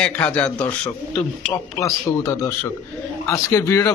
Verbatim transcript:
এক হাজার দর্শক, একদম টপ ক্লাস কবুতর দর্শক। আজকের ভিডিওটা